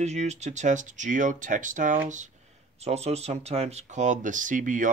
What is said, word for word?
is used to test geotextiles. It's also sometimes called the C B R.